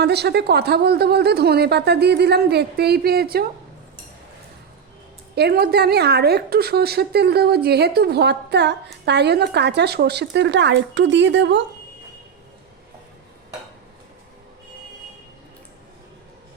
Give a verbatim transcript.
আমাদের সাথে কথা বলতে বলতে ধনেপাতা দিয়ে দিলাম, দেখতেই পেয়েছো। এর মধ্যে আমি আরও একটু সর্ষের তেল দেবো, যেহেতু ভর্তা তাই জন্য কাঁচা সর্ষের তেলটা আরেকটু দিয়ে দেবো।